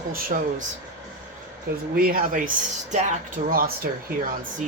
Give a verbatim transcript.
shows, because we have a stacked roster here on C